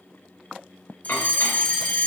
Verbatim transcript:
(no speech)